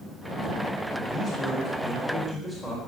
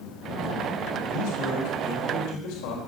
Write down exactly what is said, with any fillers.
Dies wird in Englisch bis